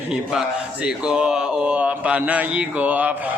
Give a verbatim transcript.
หิปัสสิโกโอปัญญิโก